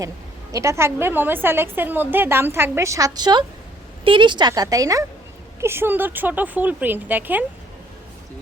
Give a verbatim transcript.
এটা থাকবে মোমেসালেক্সের মধ্যে, দাম থাকবে সাতশো তিরিশ টাকা, তাই না? কি সুন্দর ছোট ফুল প্রিন্ট দেখেন,